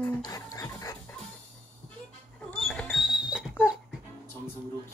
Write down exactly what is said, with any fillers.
정성으로